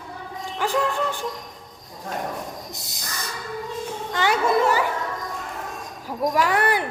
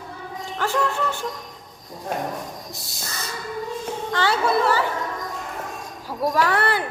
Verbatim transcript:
আসো আসো আসো আয় বলো আর ভগবান।